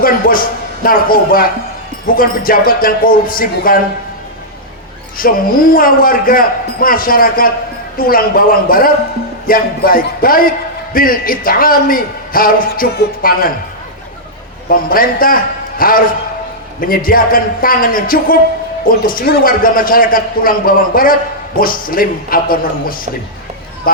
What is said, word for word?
bukan bos narkoba, bukan pejabat yang korupsi, bukan. Semua warga masyarakat tulang bawang barat yang baik-baik bil it'ami harus cukup pangan. Pemerintah harus menyediakan pangan yang cukup untuk seluruh warga masyarakat tulang bawang barat, muslim atau non muslim.